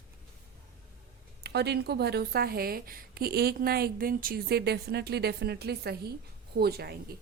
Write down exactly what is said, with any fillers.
और इनको भरोसा है कि एक ना एक दिन चीज़ें डेफिनेटली डेफिनेटली सही हो जाएंगी।